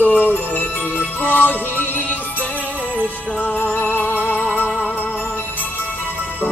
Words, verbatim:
Дорогі твої стежка.